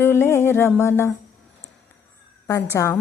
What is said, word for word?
Ramana పంచామృతాల